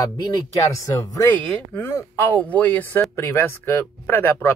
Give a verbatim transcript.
bine chiar să vreie, nu au voie să privească prea de aproape